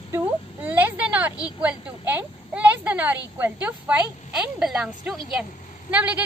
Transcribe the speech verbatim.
two less than or equal to n less than or equal to five n belongs to n. நம்மளுக்கு